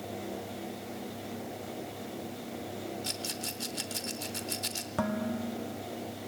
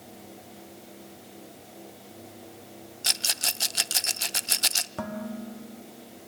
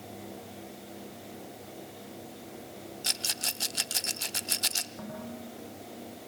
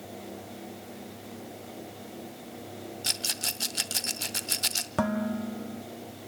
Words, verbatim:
(no speech)